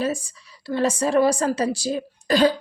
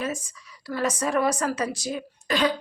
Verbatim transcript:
तुम्हाला सर्व संतांची